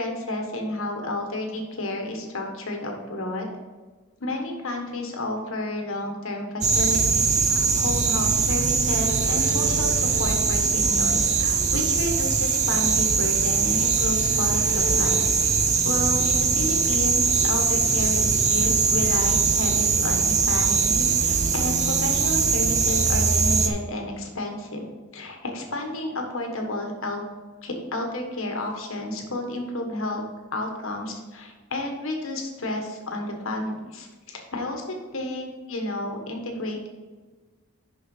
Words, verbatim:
differences in how elderly care is structured abroad. Many countries offer long-term facilities, home health services, and social support for seniors, which reduces family burden and improves quality of life. Well, in the Philippines, elder care relies relies heavily on families, and professional services are limited and expensive. Expanding affordable el- ca- elder care options could improve health outcomes and reduce stress on the families. I also think, you know, integrate